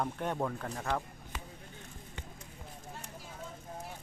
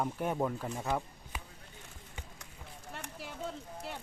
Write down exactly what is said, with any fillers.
ทำแก้บนกันนะครับ